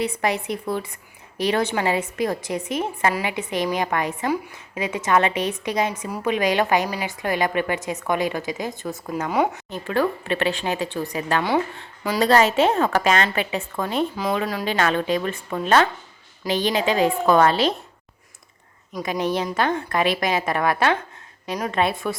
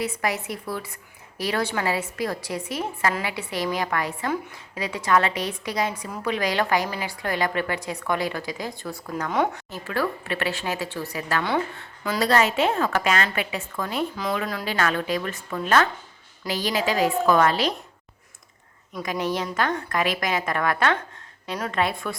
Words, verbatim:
Spicy foods. ఈరోజు మన recipe వచ్చేసి సన్నటి సేమియా పాయసం. ఇదైతే చాలా టేస్టీగా అండ్ సింపుల్ వేలో ఫైవ్ మినిట్స్లో ఎలా ప్రిపేర్ చేసుకోవాలో ఈరోజు అయితే చూసుకుందాము. ఇప్పుడు ప్రిపరేషన్ అయితే చూసేద్దాము. ముందుగా అయితే ఒక ప్యాన్ పెట్టేసుకొని మూడు నుండి నాలుగు టేబుల్ స్పూన్ల నెయ్యిని అయితే వేసుకోవాలి. ఇంకా నెయ్యి అంతా కరిగిపోయిన తర్వాత నేను డ్రై ఫ్రూట్స్